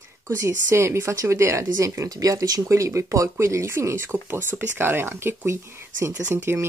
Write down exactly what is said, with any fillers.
Così se vi faccio vedere ad esempio un T B R di cinque libri, poi quelli li finisco, posso pescare anche qui senza sentirmi